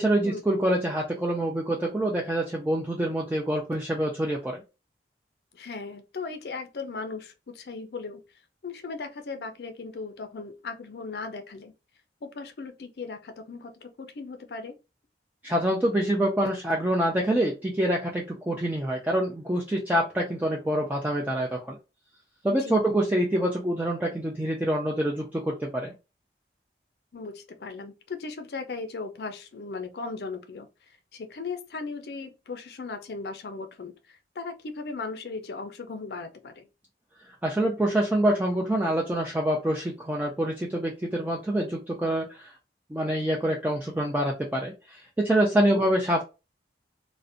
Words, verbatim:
এছাড়াও ওই যে স্কুল কলেজে হাতে কলমে অভিজ্ঞতাগুলো দেখা যাচ্ছে বন্ধুদের মধ্যে গল্প হিসাবেও ছড়িয়ে পড়ে। হ্যাঁ, তো এই যে একদল মানুষ উৎসাহী হলেও অনেক সময় দেখা যায় বাকিরা কিন্তু তখন আগ্রহ না দেখালে অভ্যাসগুলো টিকিয়ে রাখা তখন কতটা কঠিন হতে পারে? সাধারণত বেশিরভাগ মানুষ আগ্রহ না দেখালে টিকিয়ে রাখাটা একটু কঠিনই হয়। কারণ গোষ্ঠীর চাপটা কিন্তু অনেক বড় বাধা হয়ে দাঁড়ায় তখন। তবে জি, ছোট গোষ্ঠীর ইতিবাচক উদাহরণটা কিন্তু ধীরে, ধীরে অন্যদেরও যুক্ত করতে পারে। বুঝতে পারলাম। তো যেসব জায়গায় এই যে অভ্যাস উম, মানে কম জনপ্রিয়, সেখানে স্থানীয় যে প্রশাসন আছেন বা সংগঠন, তারা কিভাবে মানুষের এই যে অংশগ্রহণ বাড়াতে পারে? আসলে প্রশাসন বা সংগঠন আলোচনা সভা, প্রশিক্ষণ আর পরিচিত ব্যক্তিদের মাধ্যমে যুক্ত করার মানে ইয়া করে একটা অংশগ্রহণ বাড়াতে পারে। এছাড়া স্থানীয়ভাবে